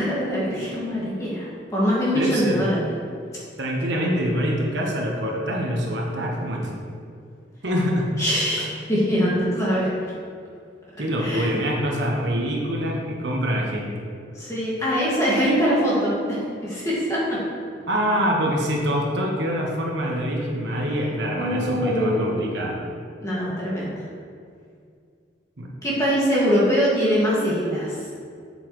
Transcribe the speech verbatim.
Ave María. Por más de un Pero millón de eso dólares. tranquilamente por ahí tu casa lo cortás y lo subastás, ¿cómo es? Y anda a saber. Qué locura, mirá cosas ridículas que compra la gente. Sí. Ah, esa es, ahí está la foto. Es esa. Ah, porque se tostó y quedó la forma de la Virgen María. Claro, bueno, eso es un poquito más complicado. No, no, tremendo. Bueno. ¿Qué país europeo tiene más islas?